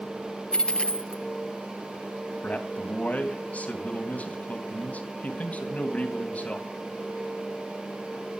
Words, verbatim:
Rat the boy, said little Missus Plumpkins. He thinks of nobody but himself.